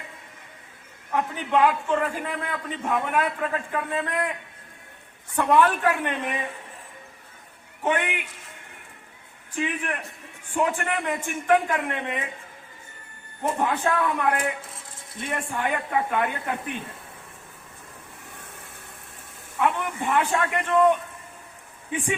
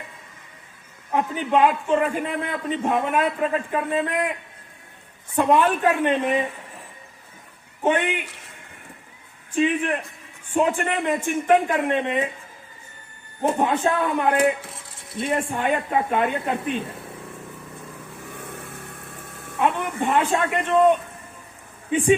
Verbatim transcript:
अपनी बात को रखने में, अपनी भावनाएं प्रकट करने में, सवाल करने में, कोई चीज सोचने में, चिंतन करने में वो भाषा हमारे लिए सहायक का कार्य करती है। अब भाषा के जो इसी